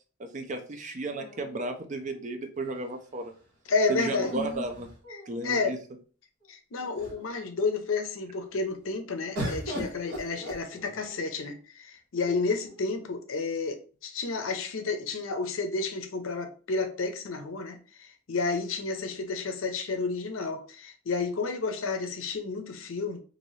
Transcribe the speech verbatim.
Assim, que assistia, né? Quebrava o D V D e depois jogava fora. É Ele já não verdade. guardava. Tu lembra É, disso? não, o mais doido foi assim, porque no tempo, né, é, tinha aquela, era, era fita cassete, né? E aí nesse tempo, é, tinha as fitas, tinha os C Ds que a gente comprava Piratex na rua, né? E aí tinha essas fitas cassetes que era original. E aí, como ele gostava de assistir muito filme,